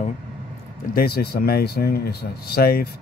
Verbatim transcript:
This is amazing. It's a safe